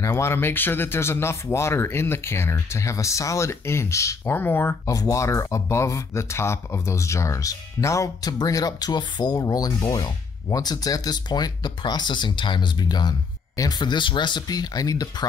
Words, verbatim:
And I want to make sure that there's enough water in the canner to have a solid inch or more of water above the top of those jars. Now to bring it up to a full rolling boil. Once it's at this point, the processing time has begun. And for this recipe, I need to process